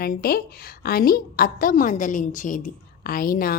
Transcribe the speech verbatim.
అంటే అని అత్త మందలించేది. అయినా